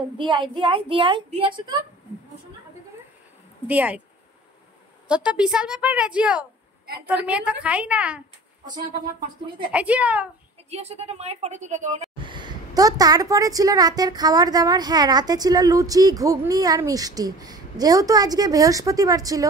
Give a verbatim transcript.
দিয়াই দিয়াই দিয়াই দিয়ে আসো তো দিয়াই তোর তো বিশাল ব্যাপার রে জিও তোর মেয়ে তো খাই না এই জিও জিওর সাথে একটা মায়ের ফটো তুলে দাও না। তো তারপরে ছিল রাতের খাবার দাবার। হ্যাঁ রাতে ছিল লুচি ঘুগনি আর মিষ্টি। যেহেতু আজকে বৃহস্পতিবার ছিল